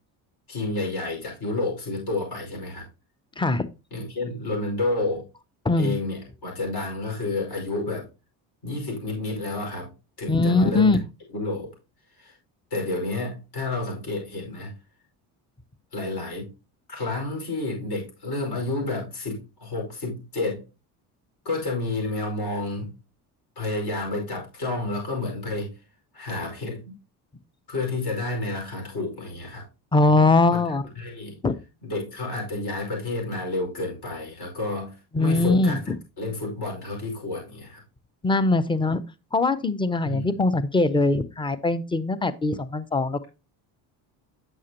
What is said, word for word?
ทีมใหญ่ๆจากยุโรปซื้อตัวไปใช่ไหมฮะค่ะอย่างเช่นโรนัลโดอืมเองเนี่ยกว่าจะดังก็คืออายุแบบยี่สิบนิดๆแล้วอะครับถึงอืจะมาเริ่มมในยุโรปแต่เดี๋ยวนี้ถ้าเราสังเกตเห็นนะหลายๆครั้งที่เด็กเริ่มอายุแบบสิบหกสิบเจ็ดก็จะมีแมวมองพยายามไปจับจ้องแล้วก็เหมือนไปหาเพชรเพื่อที่จะได้ในราคาถูกอะไรเงี้ยครับ อ๋อมันทำให้เด็กเขาอาจจะย้ายประเทศมาเร็วเกินไปแล้วก็อืไม่โฟกัสม เล่นฟุตบอลเท่าที่ควรเนี่ยครับนั่นน่ะสิเนาะเพราะว่าจริงๆอะค่ะอย่างที่พงสังเกตเลยหายไปจริงๆตั้งแต่ปีสองพันสองแล้ว